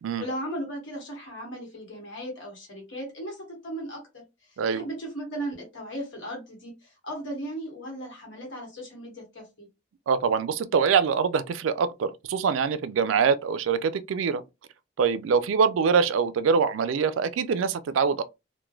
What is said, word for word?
إمم. ولو عملوا بقى كده شرح عملي في الجامعات أو الشركات الناس هتطمن أكتر. أيوه. تحب تشوف مثلًا التوعية في الأرض دي أفضل يعني والّا الحملات على السوشيال ميديا تكفي؟ آه طبعًا، بُصّي التوعية على الأرض هتفرق أكتر، خصوصًا يعني في الجامعات أو الشركات الكبيرة. طيب لو في برضه وِرَش أو تجارب عملية، فأكيد الناس هتتعود أكتر.